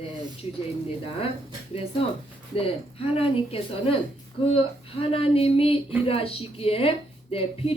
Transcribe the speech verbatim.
네, 주제입니다. 그래서 네, 하나님께서는 그 하나님이 일하시기에 네, 필요